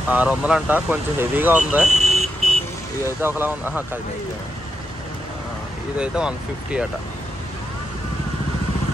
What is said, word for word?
ఆరు వందలు అంట, కొంచెం హెవీగా ఉంది. ఇదైతే ఒకలా ఉంది. కాదు, ఇదైతే వన్ ఫిఫ్టీ అట.